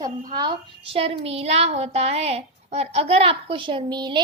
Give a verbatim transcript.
स्वभाव शर्मीला होता है और अगर आपको शर्मीले